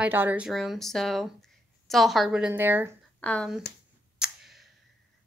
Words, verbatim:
my daughter's room, so it's all hardwood in there. Um,